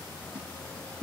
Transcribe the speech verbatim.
(no speech)